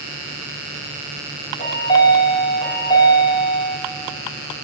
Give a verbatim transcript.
(no speech)